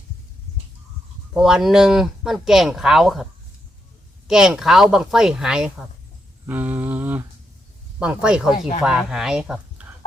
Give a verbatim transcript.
เพราะวันหนึ่งมันแกล้งขาวครับแกล้งขาวบังไฟหายครับอืมบังไฟเขาขี้ฟ้าหายครับ